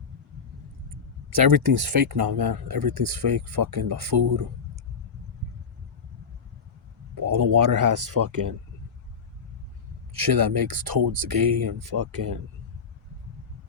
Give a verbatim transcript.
Everything's fake now, man. Everything's fake. Fucking the food. All the water has fucking shit that makes toads gay and fucking